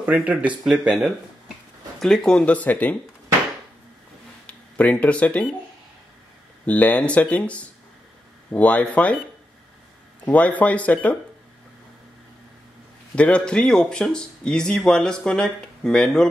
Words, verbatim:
Printer display panel. Click on the setting, printer setting, LAN settings, Wi-Fi, Wi-Fi setup. There are three options: easy wireless connect, manual